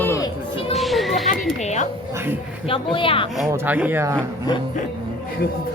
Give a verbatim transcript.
신혼부부 할인돼요? 여보야. 어 자기야. 어.